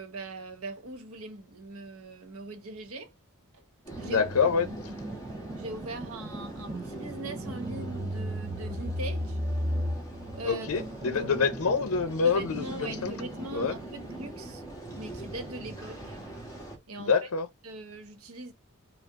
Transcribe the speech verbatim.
bah, vers où je voulais me, me rediriger. D'accord, oui. J'ai ouvert un, un petit business en ligne de, de vintage. Euh, ok, Des, de vêtements, de meubles, de, de trucs ouais, comme ça? De vêtements ouais. un peu de luxe, mais qui datent de l'époque. Et en fait, euh, j'utilise